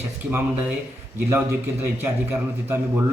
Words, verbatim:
शासकीय महामंडळे जिल्हा उद्योग केंद्र यांच्या अधिकाऱ्यांना तिथं आम्ही बोललो